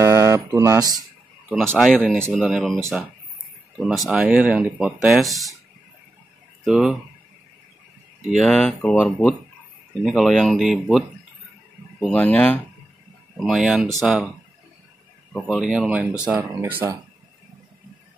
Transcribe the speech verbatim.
tunas tunas air ini sebenarnya pemirsa, tunas air yang dipotes itu dia keluar but. Ini kalau yang di but bunganya lumayan besar, brokolinya lumayan besar pemirsa.